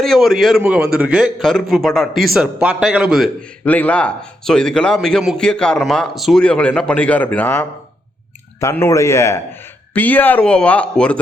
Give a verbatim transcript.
ஒரு ஏறுமுகம் வந்துருக்கு, கருப்பு படம் டீசர் பாட்டை கிளம்புது இல்லைங்களா. ஸோ இதுக்கெல்லாம் மிக முக்கிய காரணமாக சூர்யா அவர்கள் என்ன பண்ணிக்கார் அப்படின்னா, தன்னுடைய பிஆர்ஓவா ஒருத்தர்